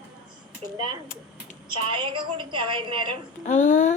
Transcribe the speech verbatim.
ചായയൊക്കെ കുടിച്ചാ വൈകുന്നേരം?